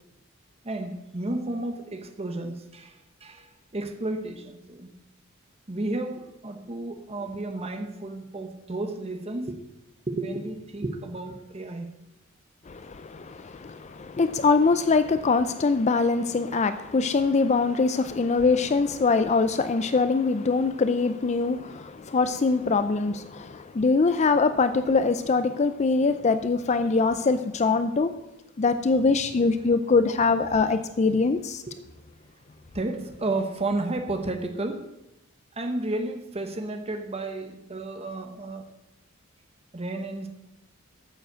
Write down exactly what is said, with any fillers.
and new form of explosions, exploitation. Sorry. We have uh, to uh, be mindful of those lessons when we think about A I. It's almost like a constant balancing act, pushing the boundaries of innovations while also ensuring we don't create new foreseen problems. Do you have a particular historical period that you find yourself drawn to that you wish you, you could have uh, experienced? That's a fun hypothetical. I'm really fascinated by the uh, uh, Renaissance